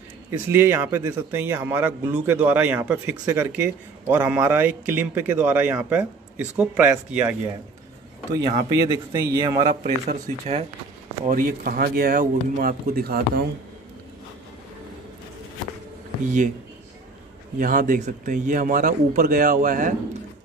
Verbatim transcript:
इसलिए यहाँ पे देख सकते हैं ये हमारा ग्लू के द्वारा यहाँ पे फिक्स करके और हमारा एक क्लिप के द्वारा यहाँ पे इसको प्रेस किया गया है। तो यहाँ पे ये देख सकते हैं ये हमारा प्रेशर स्विच है और ये कहाँ गया है वो भी मैं आपको दिखाता हूँ। ये यहाँ देख सकते हैं ये हमारा ऊपर गया हुआ है